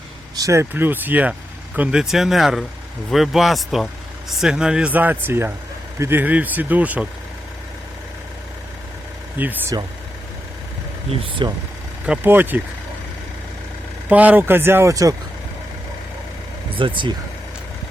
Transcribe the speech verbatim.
Ще плюс є кондиціонер, Webasto, сигналізація, підігрів сідушок. І все. І все. Капотик. Пару козявочок за цих.